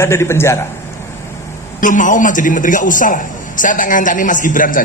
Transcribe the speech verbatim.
ada di penjara. Belum mau mah jadi menteri, gak usah lah. Saya tak ngancani Mas Gibran saja.